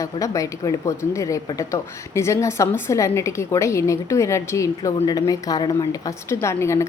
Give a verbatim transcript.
కూడా బయటికి వెళ్ళిపోతుంది రేపటితో. నిజంగా సమస్యలన్నిటికీ కూడా ఈ నెగిటివ్ ఎనర్జీ ఇంట్లో ఉండడమే కారణం అండి. ఫస్ట్ దాన్ని కనుక